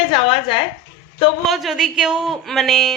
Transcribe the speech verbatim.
যাওয়া যায়, তবুও যদি কেউ মানে